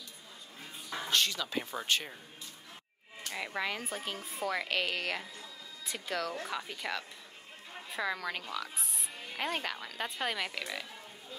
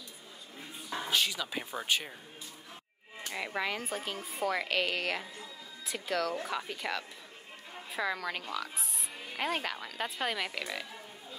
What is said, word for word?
She's not paying for our chair. Alright, Ryan's looking for a to-go coffee cup for our morning walks. I like that one. That's probably my favorite.